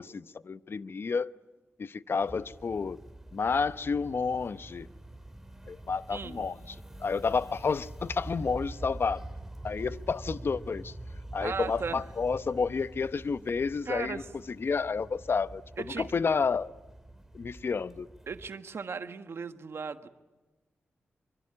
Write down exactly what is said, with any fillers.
assim, sabe? Eu imprimia e ficava, tipo, mate o monge. Aí matava hum. um monge. Aí eu dava pausa e matava um monge e salvava. Aí eu passo dois. Aí ah, tomava tá. uma coça, morria quinhentas mil vezes, Cara, aí não conseguia, aí eu avançava. Tipo, eu, eu nunca tinha... fui na... me enfiando. Eu tinha um dicionário de inglês do lado.